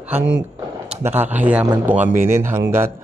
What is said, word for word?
hang nakakahiyaman pong aminin hanggat